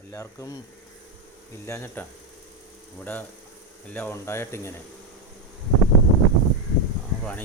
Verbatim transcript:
എല്ലാവർക്കും ഇല്ലാഞ്ഞിട്ടാണ്, ഇവിടെ എല്ലാം ഉണ്ടായിട്ടിങ്ങനെ